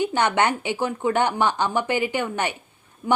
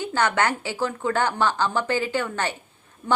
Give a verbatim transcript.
నా bank account కూడా మా అమ్మ పేరిటే ఉన్నాయి. మా